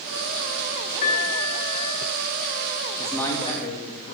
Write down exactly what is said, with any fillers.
It's nine twenty.